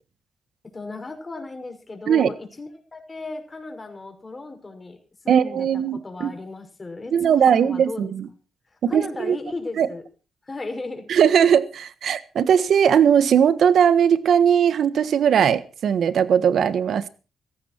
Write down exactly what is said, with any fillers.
えっと、長くはないんですけど、はい。いちねんだけカナダのトロントにええ、住んでたことはあります。えつカナダいこさんはいですね。どうですか？カナ私ダいいいいではい。す。はい。私、あの、仕事でアメリカに半年ぐらい住んでたことがあります。